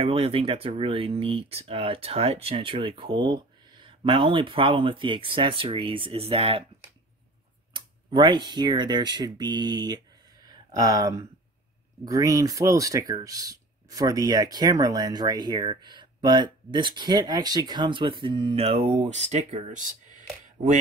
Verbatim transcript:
I really think that's a really neat uh, touch, and it's really cool. My only problem with the accessories is that right here there should be um, green foil stickers for the uh, camera lens right here. But this kit actually comes with no stickers.